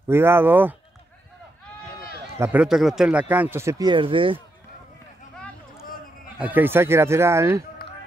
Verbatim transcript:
Cuidado. La pelota que no está en la cancha se pierde. Aquí hay saque lateral.